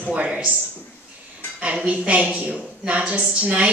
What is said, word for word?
supporters. And we thank you, not just tonight,